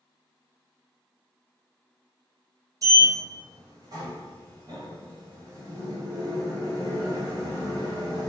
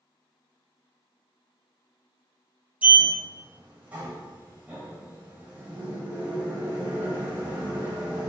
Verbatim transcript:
(no speech)